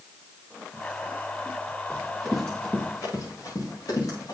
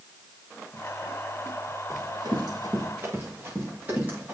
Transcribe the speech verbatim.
(no speech)